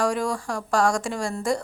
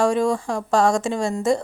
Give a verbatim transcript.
ഒരു പാകത്തിന് വെന്ത്